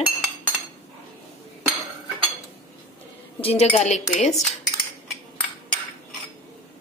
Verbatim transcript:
ginger garlic paste,